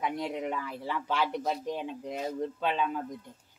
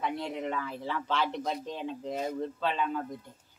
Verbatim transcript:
கண்ணீர் எல்லாம் இதெல்லாம் பாட்டு பாட்டு எனக்கு விருப்பம் இல்லாமல் போயிட்டு